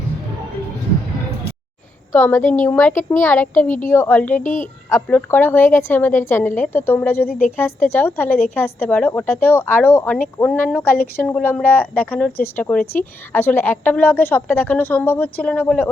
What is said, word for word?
তো আমাদের new market নিয়ে আরেকটা ভিডিও অলরেডি আপলোড করা হয়ে গেছে আমাদের চ্যানেলে, তো তোমরা যদি দেখে আসতে চাও তাহলে দেখে আসতে পারো। ওটাতেও আরও অনেক অন্যান্য কালেকশনগুলো আমরা দেখানোর চেষ্টা করেছি। আসলে একটা ব্লগে সবটা দেখানো সম্ভব হচ্ছিল না বলে